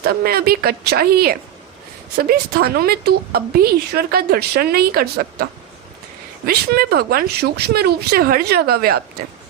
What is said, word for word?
तब में अभी कच्चा ही है। सभी स्थानों में तू अब भी ईश्वर का दर्शन नहीं कर सकता। विश्व में भगवान सूक्ष्म रूप से हर जगह व्याप्त है।